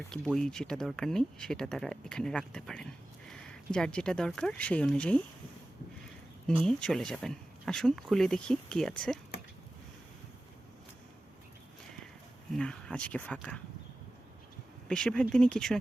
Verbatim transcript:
কি বই যেটা দরকার নেই সেটা তারা এখানে রাখতে পারেন। যার যেটা দরকার সেই অনুযায়ী নিয়ে চলে যাবেন। আসুন খুলে দেখি কি আছে। না, আজকে ফাঁকা। বেশিরভাগ দিনই কিছু না